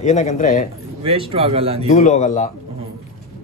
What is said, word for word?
ಏನಕ್ಕಂದ್ರೆ waste ಆಗಲ್ಲ, ಧೂಳು ಹೋಗಲ್ಲ.